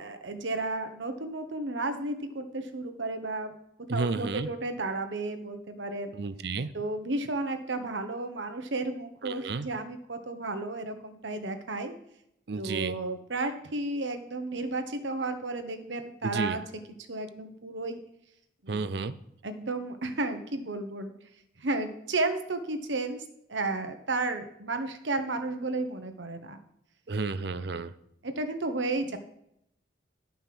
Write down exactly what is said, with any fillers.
অ্যা যারা নতুন, নতুন রাজনীতি করতে শুরু করে বা কোথাও হুম, হুম। ভোটে-টোটে দাঁড়াবে বলতে পারেন। উম জি। তো ভীষণ একটা ভালো মানুষের মুখোশ হুম। যে আমি কত ভালো এরকমটাই দেখায়। তো জি। প্রার্থী একদম নির্বাচিত হওয়ার পরে দেখবেন তারা জি। আছে কিছু একদম পুরোই হুম, উম হুম। একদম কি বলবো? হ্যাঁ, চেঞ্জ তো কি চেঞ্জ অ্যা তার মানুষকে আর মানুষ বলেই মনে করে না। হুম, হুম, হুম। এটা কিন্তু হয়েই যায়।